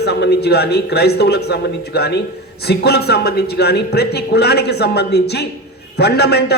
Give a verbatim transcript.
సంబంధించి కానీ క్రైస్తవులకు సంబంధించి కానీ సిక్కులకు సంబంధించి కానీ ప్రతి కులానికి సంబంధించి ఫండమెంటల్